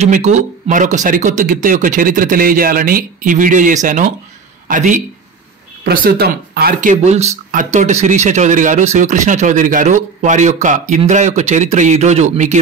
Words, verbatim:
మీకు మరొక సరికొత్త గిత్త యొక్క చరిత్ర తెలియజేయాలని ఈ వీడియో చేశాను. అది ప్రస్తుతం ఆర్కే బుల్స్ అత్తోటి శిరీష చౌదరి గారు, శివకృష్ణ చౌదరి గారు వారి యొక్క ఇంద్ర యొక్క చరిత్ర ఈరోజు మీకు